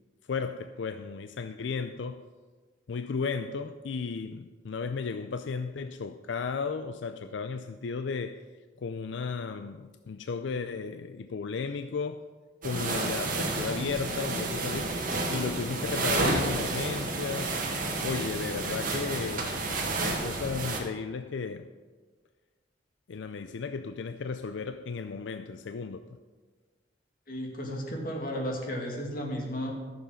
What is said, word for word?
fuerte, pues muy sangriento, muy cruento. Y una vez me llegó un paciente chocado, o sea, chocado en el sentido de con una, un choque hipovolémico, con la fractura abierta, y lo tuvimos que tratar en emergencias. Oye, de verdad que cosas increíbles que en la medicina que tú tienes que resolver en el momento, en segundos, pues. Y cosas que pa- para las que a veces la misma